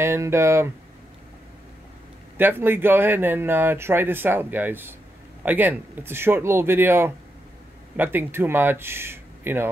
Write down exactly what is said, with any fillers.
And uh, definitely go ahead and uh, try this out, guys. Again, it's a short little video, nothing too much, you know.